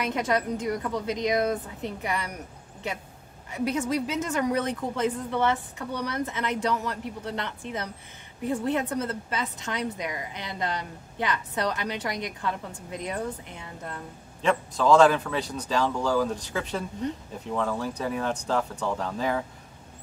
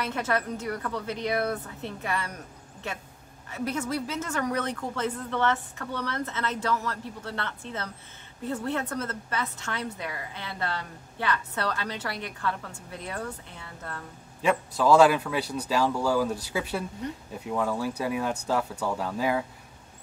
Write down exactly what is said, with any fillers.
and catch up and do a couple of videos. I think um, get because we've been to some really cool places the last couple of months, and I don't want people to not see them because we had some of the best times there. And um, yeah, so I'm gonna try and get caught up on some videos. And um, yep. So all that information is down below in the description. Mm-hmm. If you want to link to any of that stuff, it's all down there.